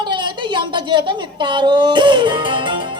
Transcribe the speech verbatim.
ఎంత జీతం ఇస్తారు?